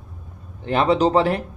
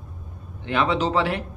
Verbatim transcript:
यहाँ पर दो पद हैं,